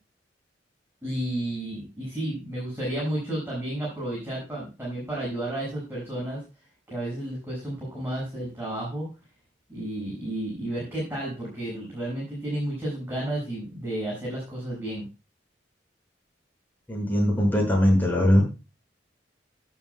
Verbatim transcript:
Y, y sí, me gustaría mucho también aprovechar pa- también para ayudar a esas personas que a veces les cuesta un poco más el trabajo y, y, y ver qué tal, porque realmente tienen muchas ganas y- de hacer las cosas bien. Entiendo completamente, la verdad.